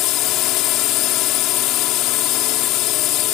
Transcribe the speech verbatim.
(no speech)